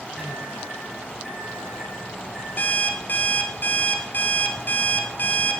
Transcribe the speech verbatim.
(no speech)